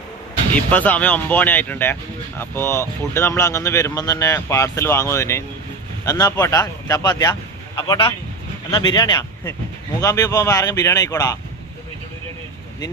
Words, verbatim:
ഇപ്പം സമയം ഒമ്പത് മണി ആയിട്ടുണ്ടേ. അപ്പോൾ ഫുഡ് നമ്മൾ അങ്ങനെ വരുമ്പം തന്നെ പാർസൽ വാങ്ങുന്നതിന്. എന്നാ പോട്ടാ ചപ്പാത്തിയാ അപ്പോട്ടാ എന്നാ ബിരിയാണിയാ മൂകാംബി പോകുമ്പോൾ ആരെങ്കിലും ബിരിയാണി ആയിക്കോടാ.